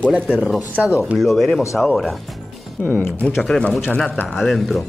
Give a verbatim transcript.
Chocolate rosado lo veremos ahora. Mm, mucha crema, mucha nata adentro.